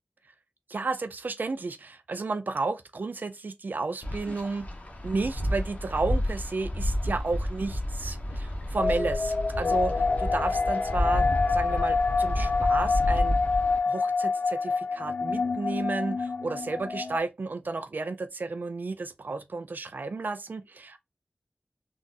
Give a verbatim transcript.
Ja, selbstverständlich. Also, man braucht grundsätzlich die Ausbildung nicht, weil die Trauung per se ist ja auch nichts Formelles. Also, du darfst dann zwar, sagen wir mal, zum Spaß ein Hochzeitszertifikat mitnehmen oder selber gestalten und dann auch während der Zeremonie das Brautpaar unterschreiben lassen.